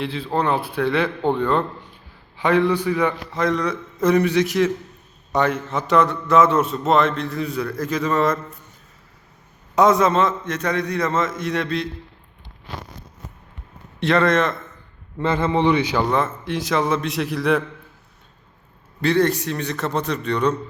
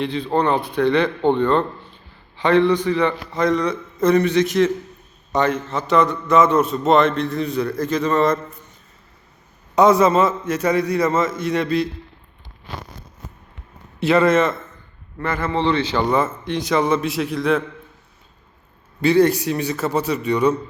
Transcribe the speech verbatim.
yedi yüz on altı TL oluyor. Hayırlısıyla hayırlı önümüzdeki ay, hatta daha doğrusu bu ay bildiğiniz üzere ek ödeme var. Az ama yeterli değil, ama yine bir yaraya merhem olur inşallah. İnşallah bir şekilde bir eksiğimizi kapatır diyorum.